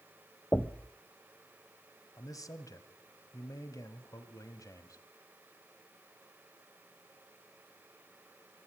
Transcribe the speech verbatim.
On this subject, we may again quote William James.